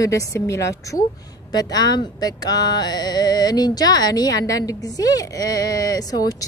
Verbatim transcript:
ደስ የሚላችሁ በጣም በቃ እኔ እንጃ እኔ አንድ አንድ ጊዜ ሰዎች